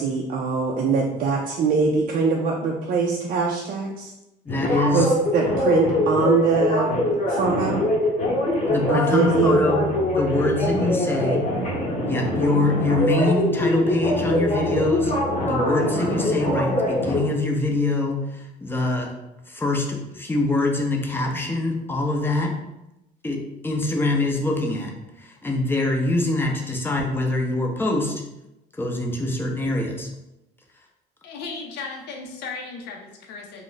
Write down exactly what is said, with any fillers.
C O, and that that's maybe kind of what replaced hashtags? That is the print on the photo? The print on the photo, the words that you say, yeah, your, your main title page on your videos, the words that you say right at the beginning of your video, the first few words in the caption, all of that, it, Instagram is looking at. And they're using that to decide whether your post goes into certain areas. Hey, Jonathan, sorry to interrupt. It's Carissa.